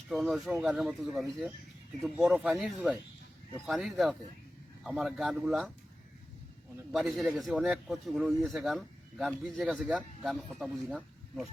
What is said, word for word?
নয়শো গানের মতো যোগাইছে, কিন্তু বড় পানির যোগাই পানির দেওয়াতে আমার গানগুলা বাড়ি ছেড়ে গেছে, অনেক ক্ষতিগুলো ইয়েছে, গান গান ভিজে গেছে, গান গান কথা বুঝি না।